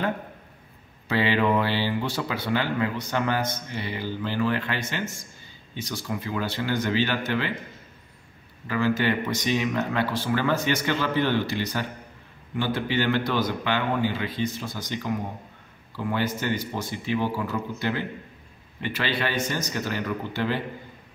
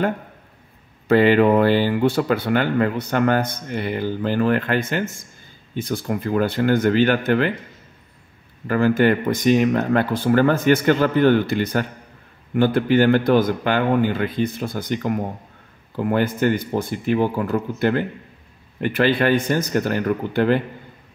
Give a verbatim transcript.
pero en gusto personal me gusta más el menú de Hisense y sus configuraciones de Vida T V. Realmente pues sí, me acostumbré más y es que es rápido de utilizar. No te pide métodos de pago ni registros así como, como este dispositivo con Roku T V. De hecho hay Hisense que traen Roku T V,